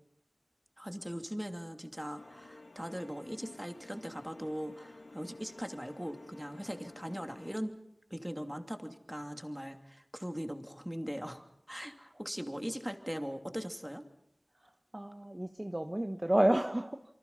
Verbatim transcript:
아 진짜 요즘에는 진짜 다들 뭐 이직 사이트 이런 데 가봐도 요즘 이직하지 말고 그냥 회사에 계속 다녀라 이런 의견이 너무 많다 보니까 정말 그 부분이 너무 고민돼요. 혹시 뭐 이직할 때 뭐 어떠셨어요? 아, 이직 너무 힘들어요.